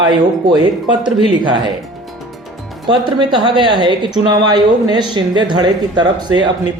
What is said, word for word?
आयोग को एक पत्र भी लिखा है। पत्र में कहा गया है कि चुनाव आयोग ने शिंदे धड़े की तरफ से अपनी